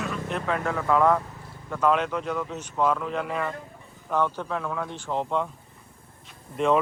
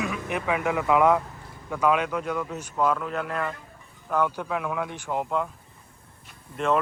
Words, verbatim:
ਇਹ ਪਿੰਡ ਲਤਾਲਾ ਲਤਾਲੇ ਤੋਂ ਜਦੋਂ ਤੁਸੀਂ ਛਪਾਰ ਨੂੰ ਜਾਂਦੇ ਆ ਤਾਂ ਉੱਥੇ ਭੈਣ ਹੋਣਾ ਦੀ ਸ਼ੌਪ ਆ ਦਿਓਲ